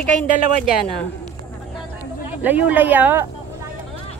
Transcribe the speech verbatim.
Kayong dalawa dyan, oh. Layo-layo.